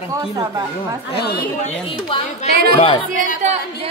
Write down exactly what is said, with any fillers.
cosa, va, más tranquilo. Pero lo siento.